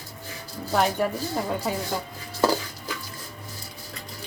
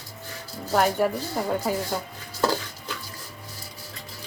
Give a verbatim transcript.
বাইজা দিন তারপরে খাইয়ে দাও।